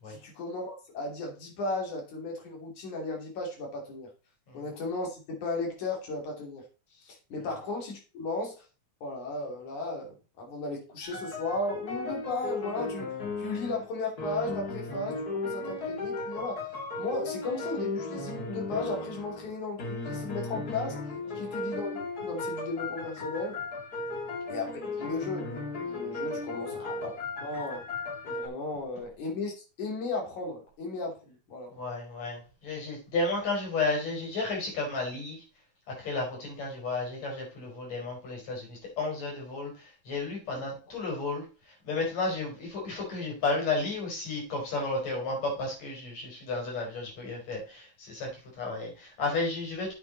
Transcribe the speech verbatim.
Ouais. Si tu commences à dire dix pages, à te mettre une routine, à lire dix pages, tu vas pas tenir. Mmh. Honnêtement, si t'es pas un lecteur, tu vas pas tenir. Mais mmh. par contre, si tu commences, voilà, euh, là, euh, avant d'aller te coucher ce soir, une deux pages, voilà, tu, tu lis la première page, la préface, tu commences à t'entraîner, puis voilà. Moi, c'est comme ça au début, je lisais une deux pages, après je m'entraînais dans le truc, j'essayais de mettre en place, ce qui était dit dans, dans c'est du développement personnel. Et après, le jeu, le jeu, tu commences à vraiment, vraiment euh, aimer, aimer apprendre, aimer apprendre, voilà. Ouais, ouais. J'ai, j'ai, dernièrement, quand je voyageais, j'ai, j'ai réussi quand même à lire, à créer la routine quand j'ai voyagé, quand j'ai pris le vol dernièrement pour les États-Unis, c'était onze heures de vol, j'ai lu pendant tout le vol. Mais maintenant, je, il, faut, il faut que je parle à lire aussi, comme ça, volontairement, pas parce que je, je suis dans un avion, je peux rien faire. C'est ça qu'il faut travailler. En fait, je, je vais